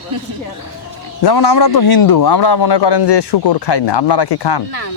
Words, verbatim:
যেমন আমরা তো হিন্দু, আমরা মনে করেন যে শুকর খাই না, আপনারা কি খান?